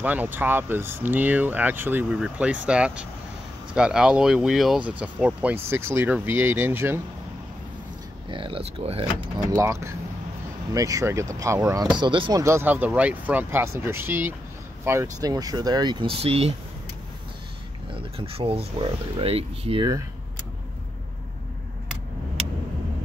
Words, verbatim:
Vinyl top is new. Actually, we replaced that. It's got alloy wheels. It's a four point six liter V eight engine. And let's go ahead and unlock. Make sure I get the power on. So this one does have the right front passenger seat, fire extinguisher there, you can see. And the controls, where are they? Right here.